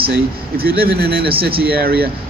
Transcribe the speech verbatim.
See, if you live in an inner city area,